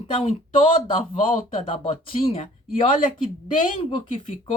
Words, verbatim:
Então, em toda a volta da botinha, e olha que dengo que ficou.